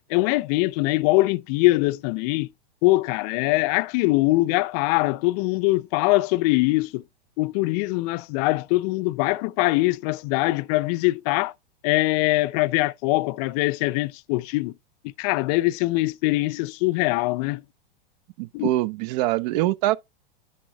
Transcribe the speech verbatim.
é um evento, né? Igual Olimpíadas também. Pô, cara, é aquilo, o lugar para, todo mundo fala sobre isso, o turismo na cidade, todo mundo vai para o país, para a cidade, para visitar, é, para ver a Copa, para ver esse evento esportivo. E, cara, deve ser uma experiência surreal, né? Pô, bizarro. Eu tava